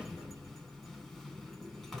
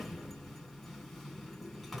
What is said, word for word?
(no speech)